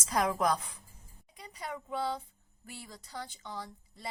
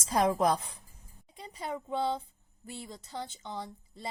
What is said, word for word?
paragraph. Second paragraph, we will touch on